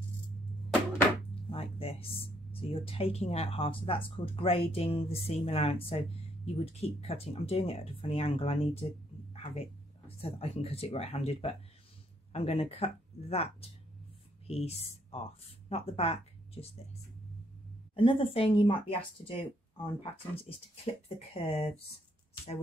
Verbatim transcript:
like this. So you're taking out half, so that's called grading the seam allowance. So you would keep cutting. I'm doing it at a funny angle. I need to have it so that I can cut it right-handed, but I'm going to cut that piece off, not the back, just this. Another thing you might be asked to do on patterns is to clip the curves. So